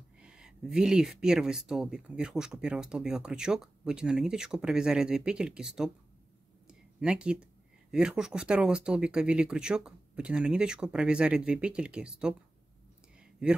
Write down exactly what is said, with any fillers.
Ввели в первый столбик, в верхушку первого столбика крючок, вытянули ниточку, провязали две петельки, стоп, накид. В верхушку второго столбика ввели крючок, вытянули ниточку, провязали две петельки, стоп.